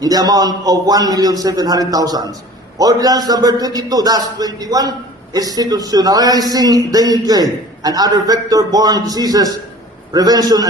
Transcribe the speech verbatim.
in the amount of one million seven hundred thousand. Ordinance number twenty-two dash twenty-one, institutionalizing dengue and other vector-borne diseases prevention